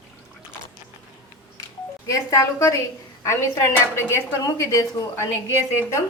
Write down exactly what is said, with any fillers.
gas ચાલુ કરી આ મિશ્રણને આપણે ગેસ પર મૂકી દેશું અને ગેસ એકદમ